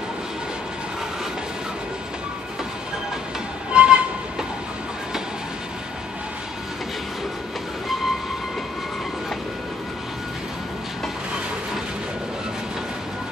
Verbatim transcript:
(no speech)